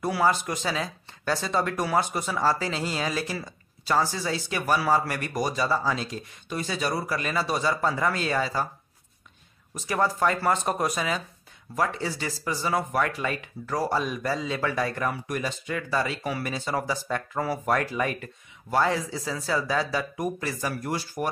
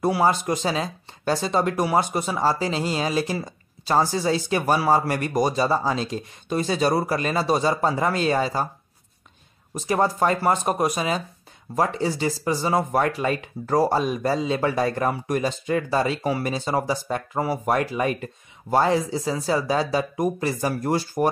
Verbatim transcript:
Two marks question है। वैसे तो अभी टू मार्क्स क्वेश्चन आते नहीं हैं, लेकिन चांसेस है इसके वन मार्क में भी बहुत ज़्यादा आने के, तो इसे ज़रूर कर लेना। दो हज़ार पंद्रह में ये आया था। उसके बाद फाइव मार्क्स का क्वेश्चन है, what is dispersion of white light, draw a well label diagram to illustrate the recombination of the spectrum of white light, why is essential that the two prism used for